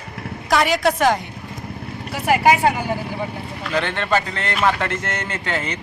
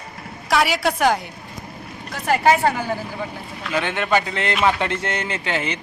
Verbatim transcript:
कार्य कसं आहे, कसं आहे काय सांगाल नरेंद्र पाटलांचं? नरेंद्र पाटील हे माताडीचे नेते आहेत.